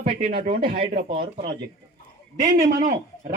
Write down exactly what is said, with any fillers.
పెట్టినటువంటి hydro power project. దీన్ని మనం